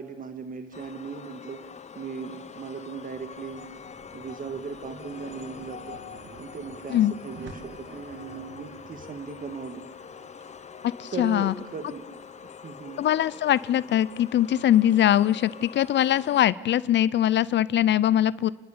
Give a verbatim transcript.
माझ्या मेलचे आणि मी म्हटलं मी मला तुम्ही डायरेक्टली विजा वगैरे पाठवून द्या, मी येऊन जातो. पण ते म्हटले हं. असं काही होऊ शकत नाही आणि मग मी ती संधी गमावली. अच्छा. तर मग कधी हं, हं. तुम्हाला असं वाटलं का, की तुमची संधी जाऊ शकते किंवा तुम्हाला असं वाटलंच नाही, तुम्हाला असं वाटलं नाही बा मला पु